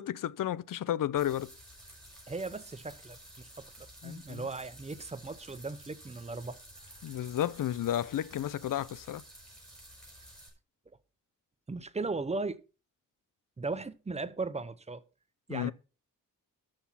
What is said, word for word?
كنت كسبتنا ما كنتش هتاخد الدوري برضه. هي بس شكلك مش اكتر، فاهم اللي هو يعني يكسب ماتش قدام فليك من الاربعه. بالظبط، مش ده فليك مسك ودعك الصراحه. المشكله والله ده واحد من لعبكم اربع ماتشات يعني.